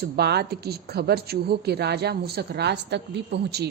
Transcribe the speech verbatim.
इस बात की खबर चूहों के राजा मूषक राज तक भी पहुंची।